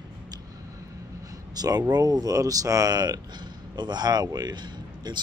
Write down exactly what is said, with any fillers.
So I rolled the other side of the highway into